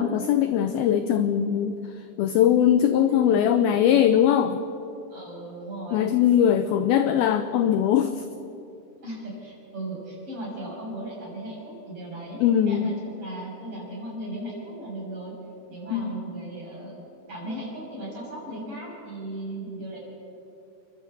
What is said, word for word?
có xác định là sẽ lấy chồng ở Seoul chứ cũng không lấy ông này ấy, đúng không? Ờ, đúng rồi. Nói chung người khổ nhất vẫn là ông bố. Ừ, khi mà kiểu ông bố lại cảm thấy hạnh phúc thì điều đấy. Ừ. Nên là chung là tôi cảm thấy mọi người đều hạnh phúc là được rồi. Nếu mà một người ờ, cảm thấy hạnh phúc khi mà chăm sóc người khác thì điều đấy